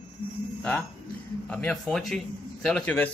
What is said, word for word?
tá? A minha fonte, se ela tivesse